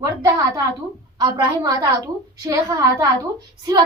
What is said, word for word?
warda haa taatu Abraahim haa taatu Sheekha haa taatu si